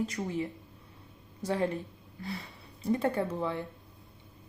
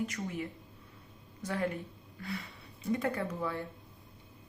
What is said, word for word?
чує взагалі. І таке буває.